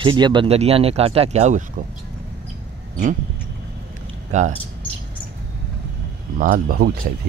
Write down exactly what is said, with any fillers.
इसीलिए बंदरिया ने काटा क्या उसको? हम्म का माल बहुत है।